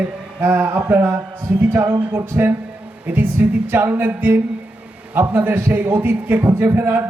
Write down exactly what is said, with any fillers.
আপনারা স্মৃতিচারণ করছেন। এটি স্মৃতিচারণের দিন, আপনাদের সেই অতীতকে খুঁজে ফেরার